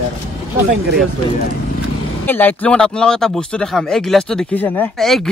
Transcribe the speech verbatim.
কিतना fine करे आपको यार। এই লাইট লুমত আপোনালোকক এটা বস্তু দেখাম। এই গ্লাসটো দেখিছে নে? এই